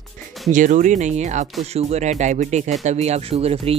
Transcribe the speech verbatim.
ज़रूरी नहीं है आपको शुगर है, डायबिटिक है तभी आप शुगर फ्री